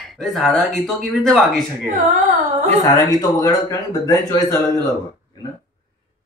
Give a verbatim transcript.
હવે સારા ગીતો કેવી રીતે વાગી શકે? એ સારા ગીતો વગાડો કારણ કે બધાની ચોઈસ અલગ અલગ હોય ને.